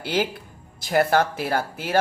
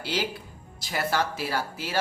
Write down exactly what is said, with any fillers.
एक छः सात तेरह तेरह